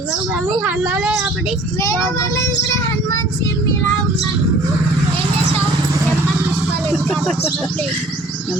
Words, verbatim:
Mummy హనుమానే కాబట్టి వేరే వాళ్ళు కూడా హనుమాన్ సేమ్ ఇలా ఉన్నారు. ఏం చేస్తావు? టెంపర్ తీసుకోవాలి.